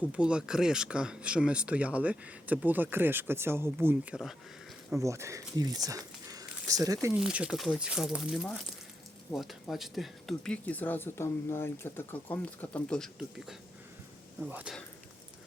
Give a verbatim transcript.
була кришка, що ми стояли, це була кришка цього бункера. От, дивіться. Всередині нічого такого цікавого нема. От, бачите, тупік і зразу там маленька така комнатка, там теж тупік. От.